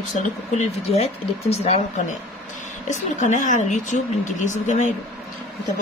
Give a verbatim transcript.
يوصل لكم كل الفيديوهات اللي بتنزل على القناه. اسم القناه على اليوتيوب الانجليزي وجماله.